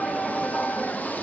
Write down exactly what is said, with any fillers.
(no speech)